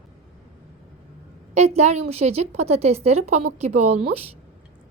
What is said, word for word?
Etler yumuşacık, patatesleri pamuk gibi olmuş.